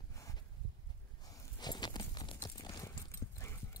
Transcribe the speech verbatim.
(no speech)